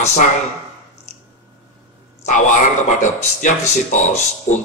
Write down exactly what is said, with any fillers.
pasang tawaran kepada setiap visitor